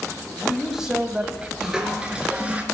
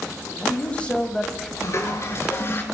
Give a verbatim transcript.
Do you sell that?